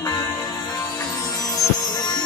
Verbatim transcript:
(no speech)